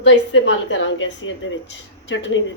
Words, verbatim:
ਦਾ ਇਸਤੇਮਾਲ ਕਰਾਂਗੇ ਅਸੀਂ ਇਹਦੇ ਵਿੱਚ ਚਟਨੀ ਦੇ